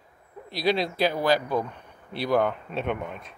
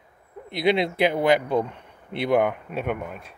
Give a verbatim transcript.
You're going to get a wet bum. You are. Never mind.